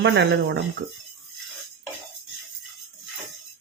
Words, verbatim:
ரொம்ப நல்லது உடம்புக்கு.